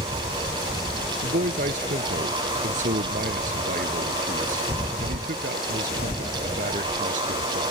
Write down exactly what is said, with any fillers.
The boy Vice Pinto consoled Midas and valuable keys, and he took out from his pocket a battered crossbow.